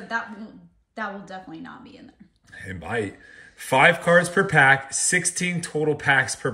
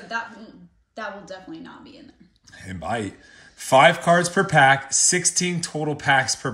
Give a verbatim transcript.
that that will definitely not be in there. It might. Five cards per pack, sixteen total packs per